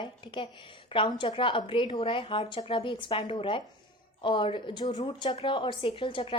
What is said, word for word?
ठीक है। क्राउन चक्रा अपग्रेड हो रहा है, हार्ट चक्रा भी एक्सपैंड हो रहा है, और जो रूट चक्रा और सेक्रल चक्रा